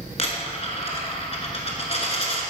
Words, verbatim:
(no speech)